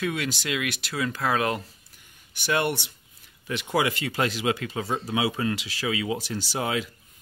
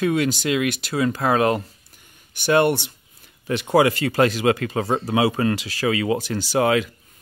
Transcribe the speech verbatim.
two in series, two in parallel cells. There's quite a few places where people have ripped them open to show you what's inside.